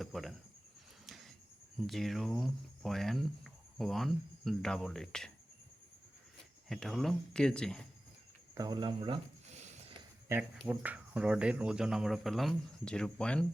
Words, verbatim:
পারেন zero point one double eight, এটা হলো কেজি। তাহলে আমরা এক ফুট রডের ওজন আমরা পেলাম জিরো পয়েন্ট